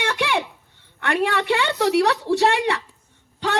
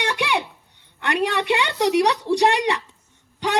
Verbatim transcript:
अखेर आणि अखेर तो दिवस उजाडला.